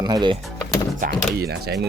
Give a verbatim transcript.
ให้เลยสามที่นะใช้มือ